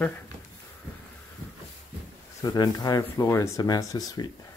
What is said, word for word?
So the entire floor is the master suite.